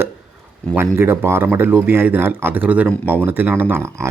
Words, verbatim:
വൻകിട പാറമട ലോബിയായതിനാൽ അധികൃതരും മൗനത്തിലാണെന്നാണ്